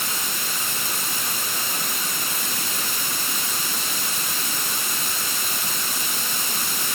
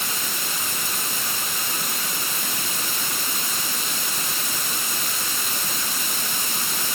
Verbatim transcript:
(no speech)